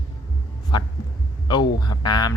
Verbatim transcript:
ฝัดโอ้หับน้ำ